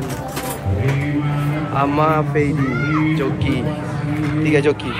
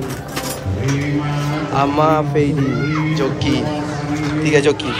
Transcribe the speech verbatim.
Ama Feidi, joki, tiga joki.